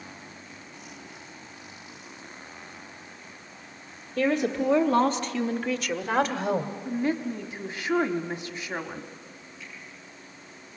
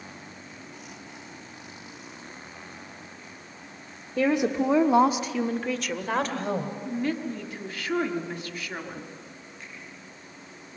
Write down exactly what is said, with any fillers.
Here is a poor, lost human creature without a home. Permit me to assure you, Mister Sherwin,